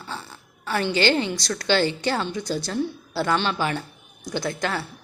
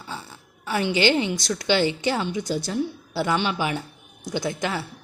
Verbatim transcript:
ಹಂಗೆ ಹಿಂಗೆ ಸುಟ್ಕಾಯಕ್ಕೆ ಅಮೃತೋಜನ್ ರಾಮಬಾಣ ಗೊತ್ತಾಯ್ತಾ.